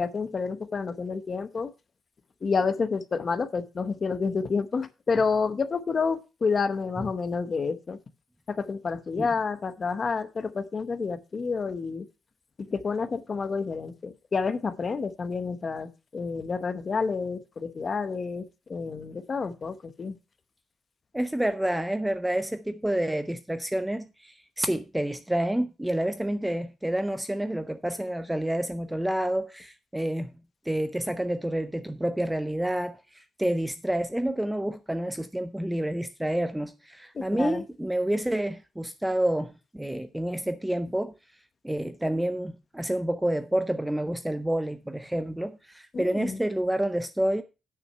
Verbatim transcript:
hacen perder un poco la noción del tiempo y a veces es malo, pues no gestionas bien tu tiempo, pero yo procuro cuidarme más o menos de eso. Saco tiempo para estudiar, para trabajar, pero pues siempre es divertido y, y te pone a hacer como algo diferente. Y a veces aprendes también mientras eh, las redes sociales, curiosidades, eh, de todo un poco, sí. Es verdad, es verdad, ese tipo de distracciones sí te distraen y a la vez también te, te dan nociones de lo que pasa en las realidades en otro lado, eh, te, te sacan de tu, de tu propia realidad, te distraes, es lo que uno busca, ¿no? En sus tiempos libres, distraernos. A mí me hubiese gustado eh, en este tiempo eh, también hacer un poco de deporte porque me gusta el vóley, por ejemplo, pero en este lugar donde estoy